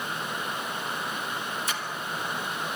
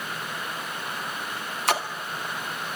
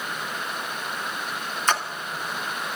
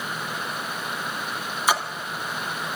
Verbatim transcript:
(no speech)